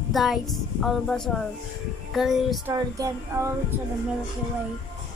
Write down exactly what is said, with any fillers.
dies. All of us are gonna start again. All of us in a military way.